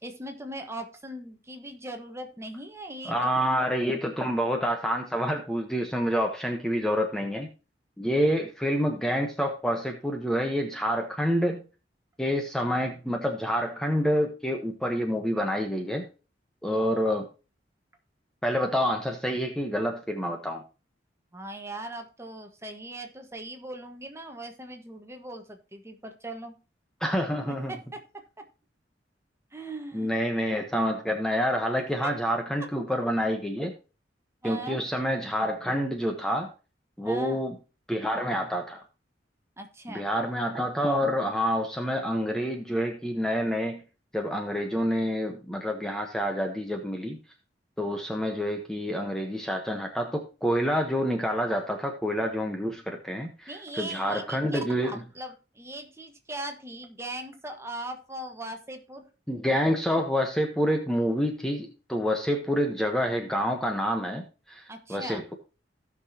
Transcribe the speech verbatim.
इसमें तुम्हें ऑप्शन की भी जरूरत नहीं है, ये तो तुम। आ, अरे ये तो तुम बहुत आसान सवाल पूछ दी, उसमें मुझे ऑप्शन की भी जरूरत नहीं है। ये फिल्म गैंग्स ऑफ वासेपुर जो है ये झारखंड के समय, मतलब झारखंड के ऊपर ये मूवी बनाई गई है। और पहले बताओ आंसर सही है कि गलत, फिर मैं बताऊं। हाँ यार, अब तो सही है तो सही बोलूंगी ना, वैसे मैं झूठ भी बोल सकती थी, पर चलो। नहीं नहीं, ऐसा मत करना यार। हालांकि हाँ, झारखंड के ऊपर बनाई गई है, क्योंकि हाँ उस समय झारखंड जो था वो हाँ। बिहार में आता था। अच्छा। बिहार में आता था, और हाँ उस समय अंग्रेज जो है कि नए नए, जब अंग्रेजों ने मतलब यहाँ से आज़ादी जब मिली, तो उस समय जो है कि अंग्रेजी शासन हटा, तो कोयला जो निकाला जाता था, कोयला जो हम यूज करते हैं, नहीं, तो ये ये झारखंड क्या जो है। मतलब, ये चीज क्या थी gangs of Wasseypur? Gangs of Wasseypur एक मूवी थी। तो वसेपुर एक जगह है, गांव का नाम है अच्छा। वसेपुर।